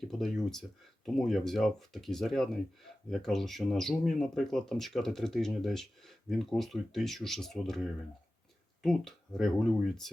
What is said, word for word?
подаються. Тому я взяв такий зарядний. Я кажу, що на Жумі, наприклад, там чекати три тижні десь, він коштує тисячу шістсот гривень. Тут регулюється